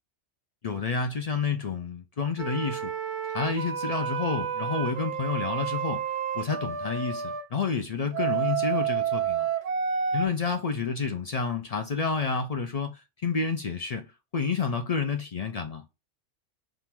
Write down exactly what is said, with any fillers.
有的呀，就像那种装置的艺术，查了一些资料之后，然后我又跟朋友聊了之后，我才懂他的意思，然后也觉得更容易接受这个作品了。评论家会觉得这种像查资料呀，或者说听别人解释，会影响到个人的体验感吗？